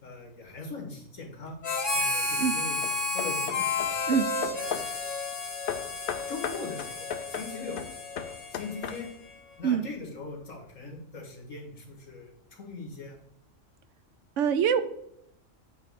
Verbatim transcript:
呃，也还算健康。呃，这个喝了之后，周末的时候，星期六、星期天，那这个时候早晨的时间，你是不是充裕一些？呃，因为